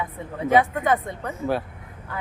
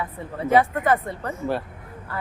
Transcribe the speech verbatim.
असेल बघा, जास्तच असेल पण. बरं.